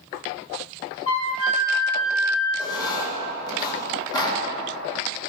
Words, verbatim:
(no speech)